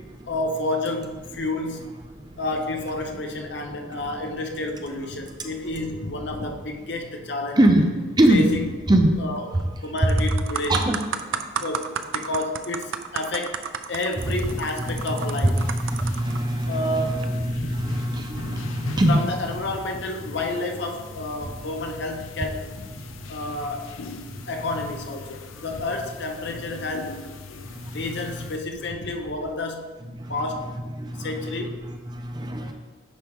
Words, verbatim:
uh, fossil fuels, uh, deforestation, and uh, industrial pollution. It is one of the biggest challenges facing uh, humanity today uh, because it's affect every aspect of life. Uh, from the environmental, wildlife of uh, human health can uh, economies also. The Earth's temperature has risen significantly over the past century,